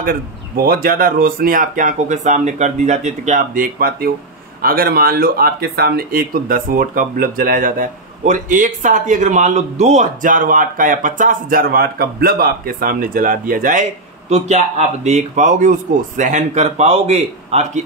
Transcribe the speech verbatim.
अगर बहुत ज़्यादा रोशनी आपकी आंखों के सामने कर दी जाती है तो क्या आप देख पाते हो? अगर मान लो आपके सामने एक तो दस वोट का बल्ब जलाया जाता है और एक साथ ही अगर मान लो दो हजार वाट का या पचास हजार वाट का बल्ब आपके सामने जला दिया जाए तो क्या आप देख पाओगे? उसको सहन कर पाओगे? आपकी